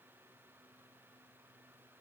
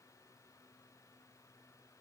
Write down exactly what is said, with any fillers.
(no speech)